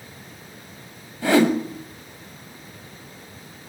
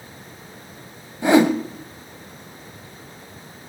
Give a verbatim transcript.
(no speech)